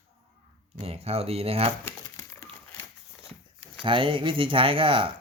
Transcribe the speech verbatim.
นี่เข้าดีนะครับใช้วิธีใช้ก็